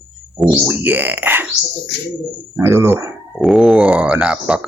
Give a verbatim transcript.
Oh yeah. Mga idol, oh napak